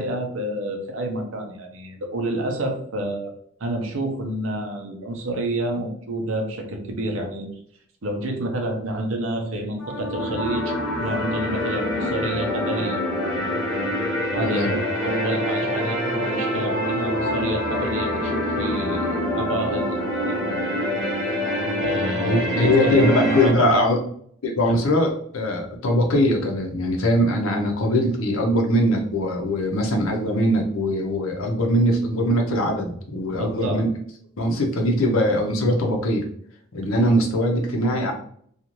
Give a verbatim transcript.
في أي مكان يعني. وللأسف أنا بشوف أن العنصرية موجودة بشكل كبير يعني. لو جيت مثلا احنا عندنا في منطقة الخليج عندنا مثلا عنصرية قبلية. هذه نعم. أول حاجة هذه مشكلة عندنا، العنصرية القبلية، نشوف في قبائل هي آه، بيبقى بيبقى بيبقى عنصرية آه، طبقية كمان، يعني فاهم. أنا أنا قابلتي أكبر منك و- ومثلا أغنى منك و- وأكبر مني في أكبر منك في العدد وأكبر بالضبط. منك في منصب، فدي بتبقى عنصرية طبقية. اللي أنا مستواي الاجتماعي